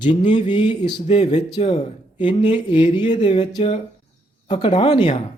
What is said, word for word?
ਜਿੰਨੀ ਵੀ ਇਸ ਦੇ ਵਿੱਚ ਇੰਨੇ ਏਰੀਏ ਦੇ ਵਿੱਚ ਅਕੜਾਨ ਆ